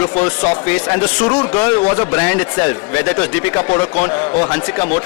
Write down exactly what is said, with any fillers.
beautiful, soft face, and the Surur girl was a brand itself, whether it was Deepika Padukone or Hansika Mote.